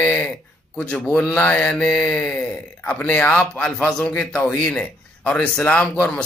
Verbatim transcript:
कुछ बोलना यानी अपने आप अल्फाजों की तौहीन है और इस्लाम को और